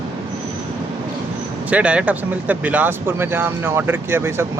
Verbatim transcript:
चलिए डायरेक्ट आपसे मिलते हैं बिलासपुर में, जहाँ हमने ऑर्डर किया भाई सब